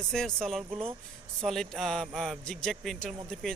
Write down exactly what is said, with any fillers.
সেলারগুলো solid zigzag প্রিন্টের মধ্যে পেয়ে